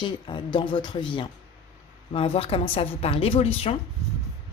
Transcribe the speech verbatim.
dans votre vie. Hein. On va voir comment ça vous parle. L'évolution.